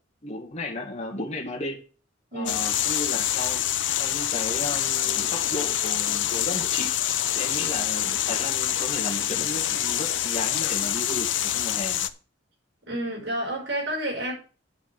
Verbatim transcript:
bốn ngày đã à, bốn ngày ba đêm. Ừ. Ờ, cũng như là theo theo những cái um, góc độ của của rất một chị thì em nghĩ là Thái Lan có thể là một cái đất nước rất đáng để mà đi du lịch ở trong mùa hè. Ừ, rồi ok, có gì em